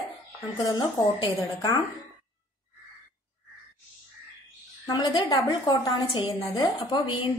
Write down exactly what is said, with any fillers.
നമുക്കിതൊന്ന് കോട്ട് ചെയ്തെടുക്കാം. നമ്മളിത് ഡബിൾ കോട്ടാണ് ചെയ്യുന്നത്. അപ്പോൾ വീണ്ടും